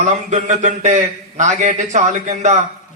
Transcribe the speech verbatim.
పొలం దున్నుతుంటే నాగేటి చాలు కింద